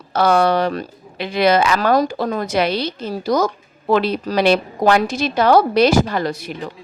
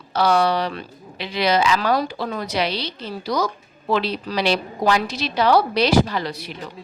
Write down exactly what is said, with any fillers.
Amount অনুযায়ী কিন্তু পরি মানে কোয়ান্টিটিটাও বেশ ভালো ছিল।